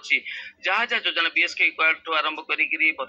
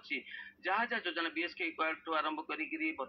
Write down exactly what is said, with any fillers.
ଯାହା ଯାହା ଯୋଜନା ବିଏସକେ ଆରମ୍ଭ କରିକିରି